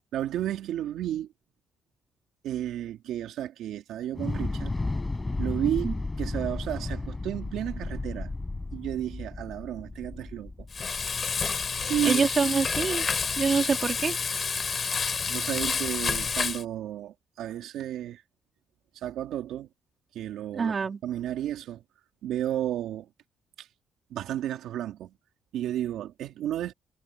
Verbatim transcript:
La última vez que lo vi, eh, que, o sea, que estaba yo con Richard, lo vi que se, o sea, se acostó en plena carretera. Y yo dije, a la broma, este gato es loco. Y ellos son así, yo no sé por qué. Vos sabés que cuando a veces saco a Toto, que lo, lo pongo a caminar y eso, veo bastantes gatos blancos. Y yo digo, es uno de estos